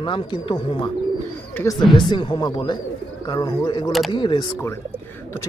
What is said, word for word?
নাম কিন্তু হোমা, ঠিক আছে, রেসিং হোমা বলে, কারণ এগুলা দিয়ে রেস করে। তো